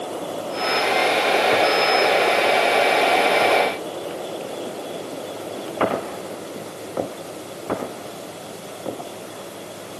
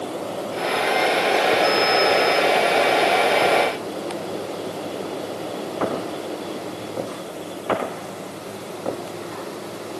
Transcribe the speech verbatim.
(no speech)